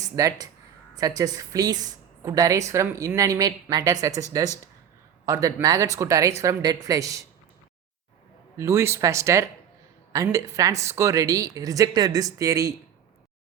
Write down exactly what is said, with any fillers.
that such as fleas could arise from inanimate matter such as dust, or that maggots could arise from dead flesh. Louis Pasteur and Francisco Redi rejected this theory.